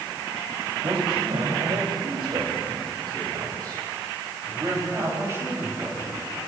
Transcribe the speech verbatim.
What do you know? I have things that take place. Where now, what should we go?